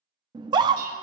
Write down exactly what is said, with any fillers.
(no speech)